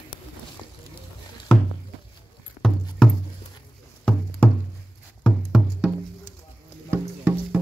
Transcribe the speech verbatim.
(no speech)